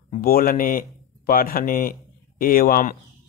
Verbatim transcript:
बोलने, पढ़ने एवं